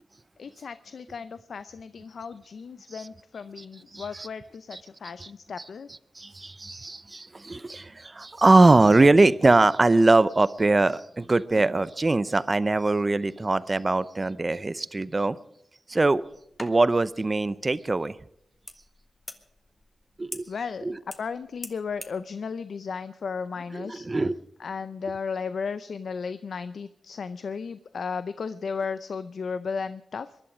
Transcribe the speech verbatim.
It's actually kind of fascinating how jeans went from being workwear to such a fashion staple. Oh, really? Uh, I love a pair, a good pair of jeans. I never really thought about uh, their history though. So, what was the main takeaway? Well, apparently they were originally designed for miners and uh, laborers in the late nineteenth century uh, because they were so durable and tough.